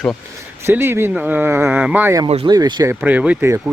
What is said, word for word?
що в селі він е, має можливість ще проявити якусь